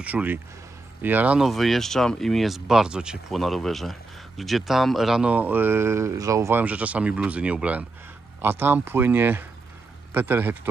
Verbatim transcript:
czuli. Ja rano wyjeżdżam i mi jest bardzo ciepło na rowerze. Gdzie tam rano yy, żałowałem, że czasami bluzy nie ubrałem. A tam płynie Peter Hector.